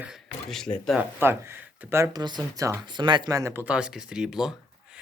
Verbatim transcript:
Пішли. Так, так, тепер про самця. Самець в мене полтавське срібло.